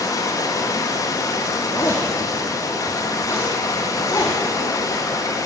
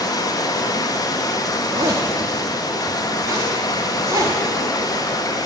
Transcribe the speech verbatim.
(no speech)